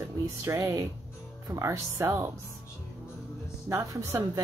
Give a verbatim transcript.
that we stray from ourselves, not from some